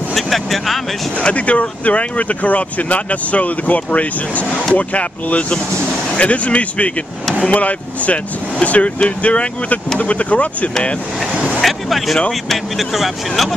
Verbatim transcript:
In fact, they're Amish. I think they're they're angry at the corruption, not necessarily the corporations or capitalism. And this is me speaking from what I've sensed. They're, they're, they're angry with the with the corruption, man. Everybody you should know? be met with the corruption. Nobody